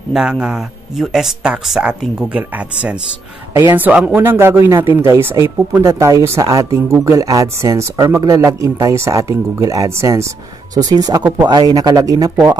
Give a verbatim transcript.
ng uh, U S tax sa ating Google AdSense. Ayan, so ang unang gagawin natin guys ay pupunta tayo sa ating Google AdSense or magla-login tayo sa ating Google AdSense. So since ako po ay nakalagin na po,